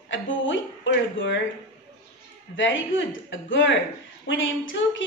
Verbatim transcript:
A boy or a girl? Very good, a girl. When I am talking